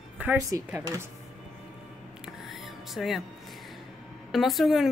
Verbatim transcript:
car seat covers. So yeah. I'm also going to